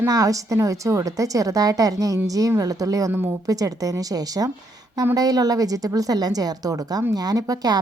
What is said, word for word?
ആവശ്യത്തിന് ഒഴിച്ച് കൊടുത്ത് ചെറുതായിട്ട് അരിഞ്ഞ ഇഞ്ചിയും വെളുത്തുള്ളിയും ഒന്ന് മൂപ്പിച്ചെടുത്തതിന് ശേഷം നമ്മുടെ കയ്യിലുള്ള വെജിറ്റബിൾസ് എല്ലാം ചേർത്ത് കൊടുക്കാം. ഞാനിപ്പോൾ